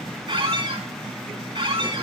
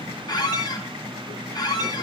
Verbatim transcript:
(no speech)